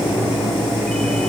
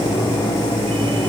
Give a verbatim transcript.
(no speech)